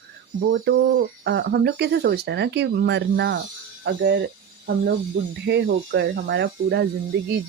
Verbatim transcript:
वो तो अ, हम लोग कैसे सोचते हैं ना कि मरना, अगर हम लोग बूढ़े होकर हमारा पूरा ज़िंदगी